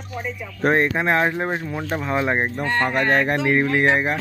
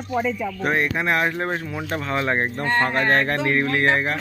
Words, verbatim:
পরে যাব। তো এখানে আসলে বেশ মনটা ভালো লাগে, একদম ফাঁকা জায়গা, নিরিবিলি জায়গা।